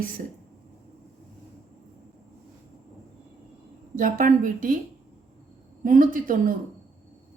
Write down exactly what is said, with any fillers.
Japan beauty முந்நூற்றி தொண்ணூறு.